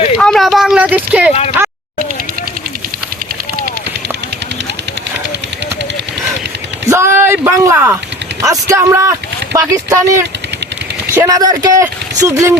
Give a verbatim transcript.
আমরা বাংলাদেশকে জয় বাংলা। আজকে আমরা পাকিস্তানি সেনাদেরকে সুদলিম